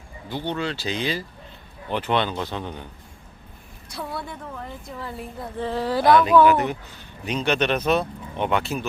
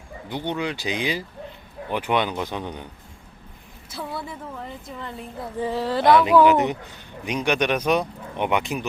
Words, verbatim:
누구를 제일 어, 좋아하는 거 선우는? 저번에도 말했지만 링가드라고. 아 링가드? 링가드라서 어, 마킹도